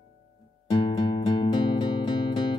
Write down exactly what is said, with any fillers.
(no speech)